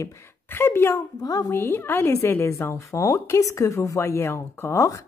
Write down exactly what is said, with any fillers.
Très bien, bravo. Oui, allez-y les enfants, qu'est-ce que vous voyez encore?